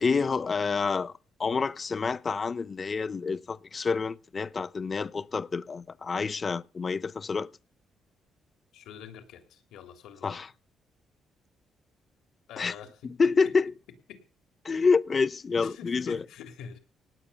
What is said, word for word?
ايه هو آه عمرك سمعت عن اللي هي الثوت اكسبيرمنت اللي هي بتاعت ان هي القطه بتبقى عايشه وميته في نفس الوقت؟ شرودنجر كات، يلا السؤال اللي بعده. صح. آه... ماشي، يلا اديني سؤال.